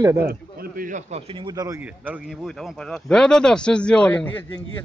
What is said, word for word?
Да. Или приезжал, сказал, что не будет дороги, дороги не будет, а вам, пожалуйста. Да, да, да, все сделали. Есть деньги, есть.